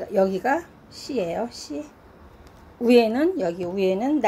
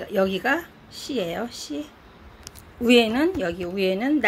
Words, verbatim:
여기가 C예요. C. 위에는 여기 위에는